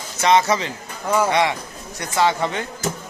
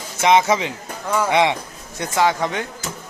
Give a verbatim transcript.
চা খাবেন? হ্যাঁ, সে চা খাবে।